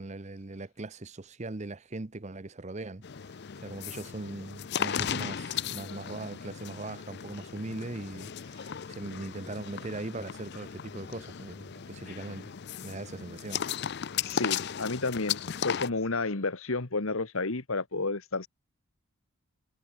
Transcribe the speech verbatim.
la, la- la clase social de la gente con la que se rodean. O sea, como que ellos son, son un poco más, más, más baja, clase más baja, un poco más humilde y se intentaron meter ahí para hacer todo este tipo de cosas, eh, específicamente. Me da esa sensación. Sí, a mí también. Fue como una inversión ponerlos ahí para poder estar